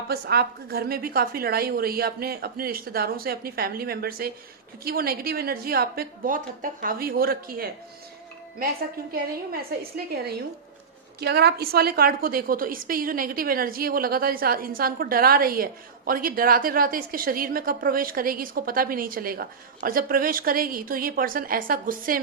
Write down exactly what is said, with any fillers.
आपस आपके घर में भी काफी लड़ाई हो रही है अपने अपने रिश्तेदारों से, अपनी फैमिली मेंबर से, क्योंकि वो नेगेटिव एनर्जी आप पे बहुत हद तक हावी हो रखी है। मैं ऐसा क्यों कह रही हूँ, मैं ऐसा इसलिए कह रही हूँ कि अगर आप इस वाले कार्ड को देखो तो इस पे ये जो नेगेटिव एनर्जी है वो लगातार इस इंसान को डरा रही है, और ये डराते डराते इसके शरीर में कब प्रवेश करेगी इसको पता भी नहीं चलेगा, और जब प्रवेश करेगी तो ये पर्सन ऐसा गुस्से